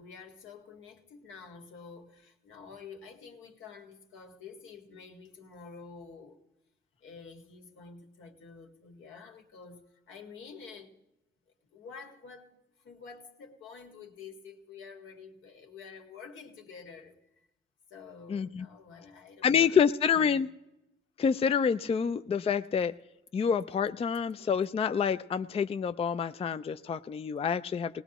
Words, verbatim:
We are so connected now. So now I, I think we can discuss this if maybe tomorrow uh, he's going to try to, to yeah, because I mean uh, what what what's the point with this if we are already we are working together? So Mhm. no, I, I I don't mean, know. considering considering too the fact that you are part time, so it's not like I'm taking up all my time just talking to you. I actually have to